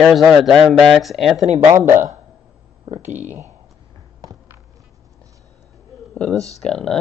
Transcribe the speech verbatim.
Arizona Diamondbacks, Anthony Bonda, rookie. Oh, this is kind of nice.